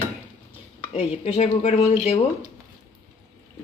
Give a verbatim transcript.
এই যে প্রেসার কুকারের মধ্যে দেবো